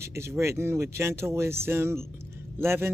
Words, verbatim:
is written with gentle wisdom, leavened